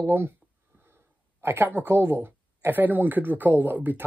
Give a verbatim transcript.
long. I can't recall though. If anyone could recall, that would be